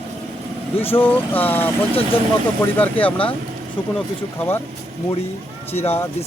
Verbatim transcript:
দুইশো পঞ্চাশ জন মতো পরিবারকে আমরা শুকনো কিছু খাবার মুড়ি চিরা